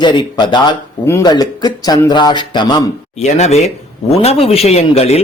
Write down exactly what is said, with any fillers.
சஞ்சரிப்பதால் உங்களுக்கு சந்திராஷ்டமம். எனவே உணவு விஷயங்களில்